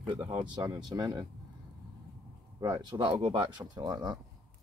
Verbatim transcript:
put the hard sand and cement in. Right, so that'll go back something like that.